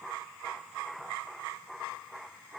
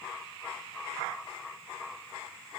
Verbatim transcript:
(no speech)